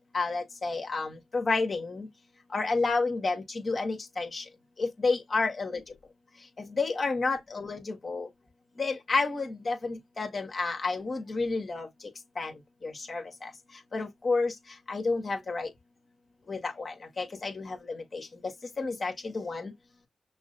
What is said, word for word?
uh, let's say, um, providing or allowing them to do an extension if they are eligible. If they are not eligible, then I would definitely tell them, uh, I would really love to extend your services, but of course I don't have the right with that one, okay, because I do have limitation. The system is actually the one